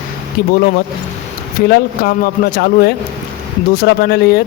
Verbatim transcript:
कि बोलो मत। फ़िलहाल काम अपना चालू है। दूसरा पैनल ये है,